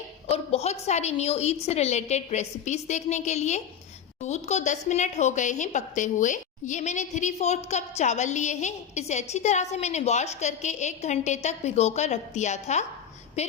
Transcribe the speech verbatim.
और बहुत सारी न्यू ईद से रिलेटेड रेसिपीज देखने के लिए। दूध को दस मिनट हो गए हैं पकते हुए। ये मैंने थ्री फोर्थ कप चावल लिए हैं। इसे अच्छी तरह से मैंने वॉश करके एक घंटे तक भिगो कर रख दिया था। फिर